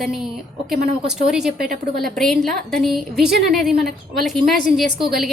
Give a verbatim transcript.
దాన్ని ఓకే మనం ఒక స్టోరీ చెప్పేటప్పుడు వాళ్ళ బ్రెయిన్లో దాని విజన్ అనేది మనకు వాళ్ళకి ఇమాజిన్ చేసుకోగలిగే